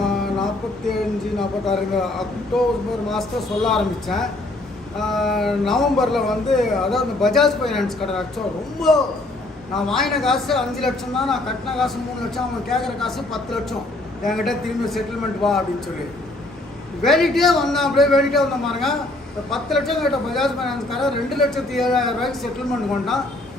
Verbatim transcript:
நாற்பத்தி அஞ்சு நாற்பத்தாறுங்க அக்டோபர் மாதத்தில் சொல்ல ஆரம்பித்தேன். நவம்பரில் வந்து அதாவது பஜாஜ் ஃபைனான்ஸ் கடை லட்சம் ரொம்ப நான் வாங்கின காசு அஞ்சு லட்சம் தான், நான் கட்டின காசு மூணு லட்சம், அவங்க கேட்குற காசு பத்து லட்சம் என்கிட்ட திரும்பி செட்டில்மெண்ட் வா அப்படின்னு சொல்லி வேடிட்டே வந்தேன். அப்படியே வேடிட்டே வந்த பாருங்க, இப்போ பத்து லட்சம் கிட்ட பஜாஜ் ஃபைனான்ஸ்காரன் ரெண்டு லட்சத்தி ஏழாயிரம் ரூபாய்க்கு செட்டில்மெண்ட் கொண்டான்.